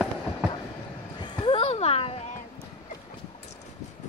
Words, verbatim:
Próbowałem.